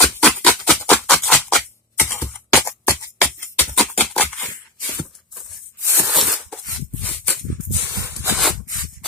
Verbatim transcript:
(no speech)